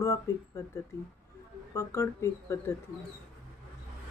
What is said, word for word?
पीक पद्धती, पकड पीक पद्धती